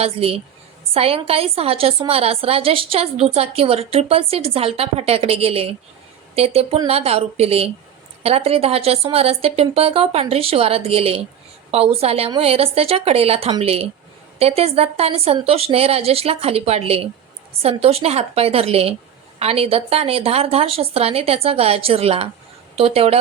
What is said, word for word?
वाजली. सायंकाळी सहाच्या सुमारास राजेशच्याच दुचाकीवर ट्रिपल सीट झालटा फाट्याकडे गेले. तेथे पुन्हा दारू पिले. रात्री दहाच्या सुमारास ते पिंपळगाव पांढरी शिवारात गेले. पाऊस आल्यामुळे रस्त्याच्या कडेला थांबले. तेथेच दत्ता आणि संतोषने राजेशला खाली पाडले. संतोषने हातपाय धरले आणि दत्ताने धारधार शस्त्राने त्याचा गळा चिरला. तो तेवढ्या